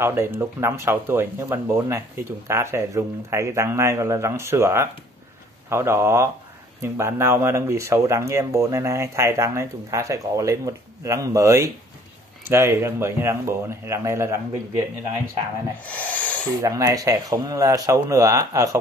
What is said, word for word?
sau đến lúc năm sáu tuổi như bạn bốn này thì chúng ta sẽ dùng thấy cái răng này gọi là răng sữa. Sau đó những bạn nào mà đang bị xấu răng như em bốn này này, thay răng này chúng ta sẽ có lên một răng mới. Đây răng mới như răng bố này, răng này là răng vĩnh viễn như răng ánh sáng này này. Thì răng này sẽ không là xấu nữa, à, không